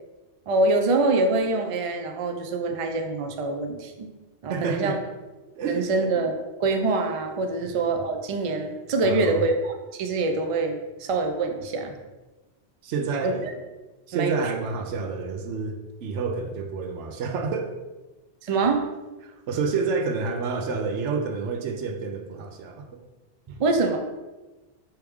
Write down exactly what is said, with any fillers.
哦，有时候也会用 A I，然后就是问他一些很好笑的问题，然后可能像人生的规划啊，或者是说哦，今年这个月的规划，其实也都会稍微问一下。现在我觉得现在还蛮好笑的，可是以后可能就不会那么好笑了。什么？我说现在可能还蛮好笑的，以后可能会渐渐变得不好笑。为什么？